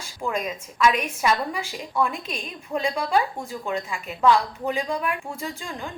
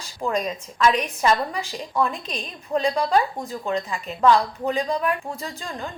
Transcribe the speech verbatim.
পড়ে গেছে। আর এই শ্রাবণ মাসে অনেকেই ভোলে বাবার পুজো করে থাকেন বা ভোলে বাবার পুজোর জন্য